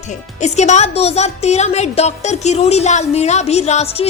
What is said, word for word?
थे। इसके बाद दो हज़ार तेरह में डॉक्टर किरोड़ी लाल मीणा भी राष्ट्रीय